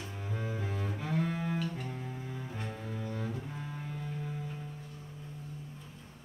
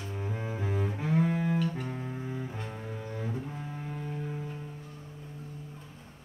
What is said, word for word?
(no speech)